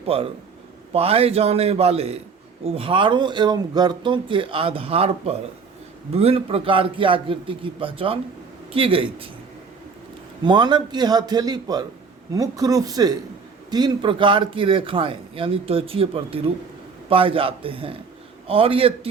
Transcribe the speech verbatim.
पर पाए जाने वाले उभारों एवं गर्तों के आधार पर विभिन्न प्रकार की आकृति की पहचान की गई थी। मानव की हथेली पर मुख्य रूप से तीन प्रकार की रेखाएं यानी त्वचीय प्रतिरूप पाए जाते हैं और ये